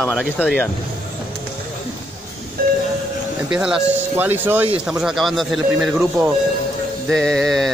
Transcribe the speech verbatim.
Aquí está Adrián. Empiezan las qualis hoy, estamos acabando de hacer el primer grupo de